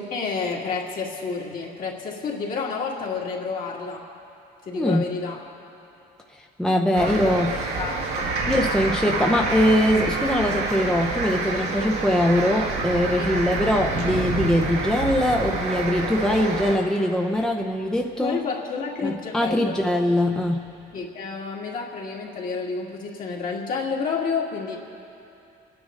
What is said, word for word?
E prezzi assurdi, prezzi assurdi, però una volta vorrei provarla, ti dico la Mm. verità. Vabbè, io, io sto in cerca, ma eh, scusa una cosa a dirò, tu mi hai detto trentacinque euro eh, il refill, però di, di che? Di gel o di acrilico? Tu fai il gel acrilico com'era che mi avevi No, io detto? faccio l'acrigel, Acrigel, ah. che è a metà praticamente a livello di composizione tra il gel proprio, quindi